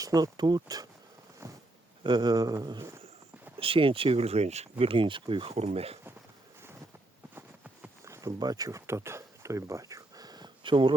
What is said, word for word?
точно тут е, сіянці віргінської хурми. Хто бачив, тот, той бачив. В цьому